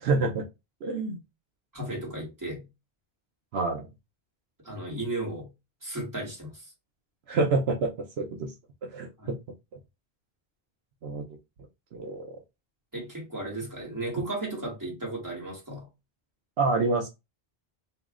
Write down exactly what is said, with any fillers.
カフェとか行って、はあの、犬を吸ったりしてます。い。そういうことですか。はい。なるほど。え、結構あれですかね。猫カフェとかって行ったことありますか？あ、あります。